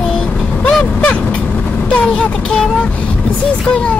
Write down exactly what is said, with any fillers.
I'm back. Daddy had the camera because he's going on